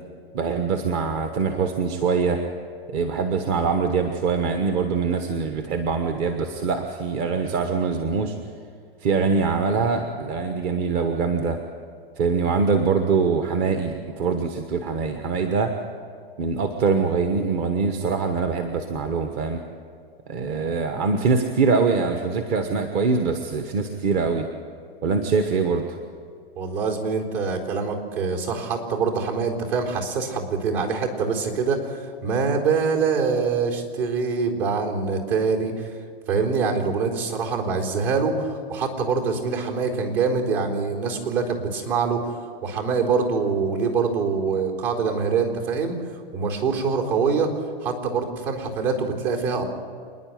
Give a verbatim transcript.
بحب اسمع تامر حسني شويه. إيه، بحب اسمع لعمرو دياب شويه، مع اني برضو من الناس اللي مش بتحب عمرو دياب، بس لا، في اغاني صراحه عشان ما نظلموش، في اغاني عملها الاغاني دي جميله وجامده. فاهمني؟ وعندك برضو حماقي، انت برضو نسيت تقول حماقي. حماقي ده من اكتر المغنيين المغنيين الصراحه اللي انا بحب اسمع لهم. فاهم؟ آه، عم في ناس كتيره قوي، يعني مش متذكر اسماء كويس، بس في ناس كتيره قوي. ولا انت شايف ايه برضو؟ والله يا زميلي انت كلامك صح. حتى برضه حماقي انت فاهم حساس حبتين عليه حته بس كده. ما بلاش تغيب عنا تاني. فاهمني؟ يعني الاغنيه دي الصراحه انا بعزها له. وحتى برضه يا زميلي حماقي كان جامد، يعني الناس كلها كانت بتسمع له. وحماقي برضه ليه برضه قاعده جماهيريه انت فاهم، ومشهور شهره قويه. حتى برضه أنت فاهم حفلاته بتلاقي فيها